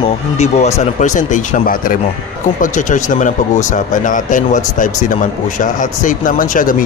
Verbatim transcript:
mo, hindi bawasan ang percentage ng battery mo. Kung pag-charge naman ang pag-uusapan, naka ten watts type C naman po siya at safe naman siya gamitin.